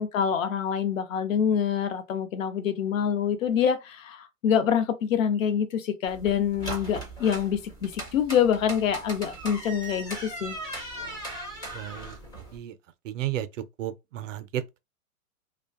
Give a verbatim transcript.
Kalau orang lain bakal denger atau mungkin aku jadi malu, itu dia nggak pernah kepikiran kayak gitu sih, Kak, dan nggak yang bisik-bisik juga, bahkan kayak agak kenceng kayak gitu sih. Baik, jadi artinya ya cukup mengaget